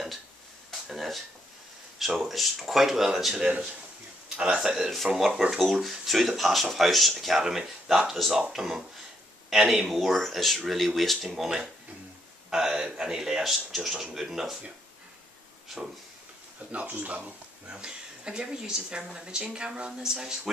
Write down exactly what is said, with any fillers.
and and that. So it's quite well insulated. And I think from what we're told through the Passive House Academy, that is optimum. Any more is really wasting money. Mm-hmm. uh, any less just isn't good enough. Yeah. So, but not stable. Yeah. Have you ever used a thermal imaging camera on this house? We